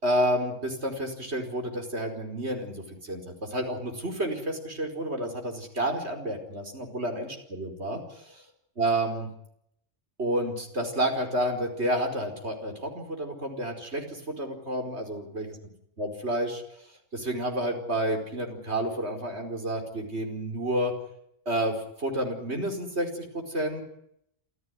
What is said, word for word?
ähm, bis dann festgestellt wurde, dass der halt 'ne Niereninsuffizienz hat, was halt auch nur zufällig festgestellt wurde, weil das hat er sich gar nicht anmerken lassen, obwohl er im Endstadium war. Ähm, und das lag halt daran, d der hatte halt Tro äh, Trockenfutter bekommen, der hatte schlechtes Futter bekommen, also welches mit Fleisch. Deswegen haben wir halt bei Peanut und Carlo von Anfang an gesagt, wir geben nur, äh, Futter mit mindestens sechzig Prozent